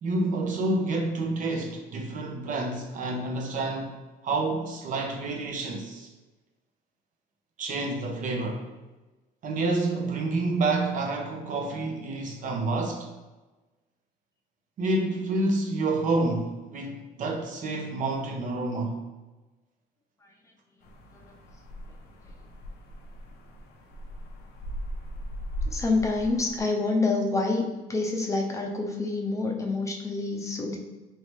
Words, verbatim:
You also get to taste different blends and understand how slight variations change the flavor. And yes, bringing back Araku coffee is a must. It fills your home with that safe mountain aroma. Sometimes I wonder why places like Arku feel more emotionally soothing.